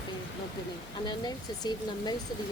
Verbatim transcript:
looking at. And I noticed even on most of the